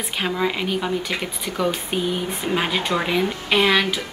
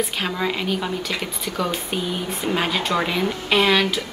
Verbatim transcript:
his camera and he got me tickets to go see Magic Jordan, and